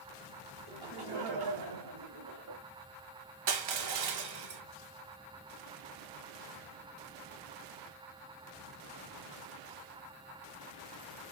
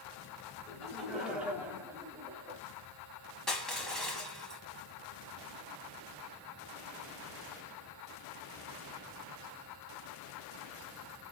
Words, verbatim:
(no speech)